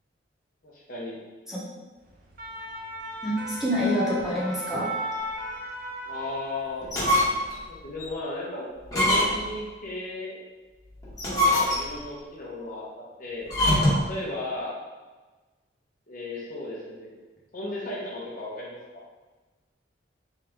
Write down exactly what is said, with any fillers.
確かに。そなんか好きな映画とかありますか？ああ、でもまあなんかコメディ系とか自分も好きなものはあって、例えば、えー、そうですね。翔んで埼玉とかわかりますか？